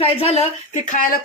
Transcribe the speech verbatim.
काय झालं की खायला